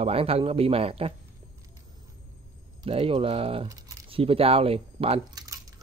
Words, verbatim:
bản thân nó bị mạc á, để vô là xi pa chao liền banh.